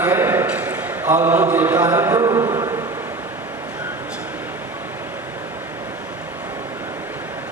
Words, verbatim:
और वो देता है प्रभु।